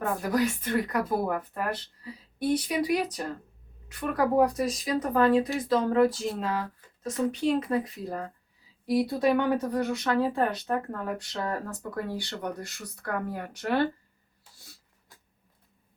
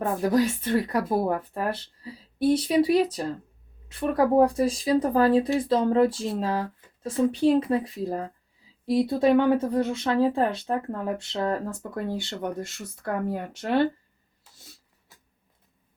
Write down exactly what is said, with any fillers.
prawda, bo jest trójka buław też. I świętujecie. Czwórka buław to jest świętowanie, to jest dom, rodzina. To są piękne chwile. I tutaj mamy to wyruszanie też, tak? Na lepsze, na spokojniejsze wody. Szóstka mieczy.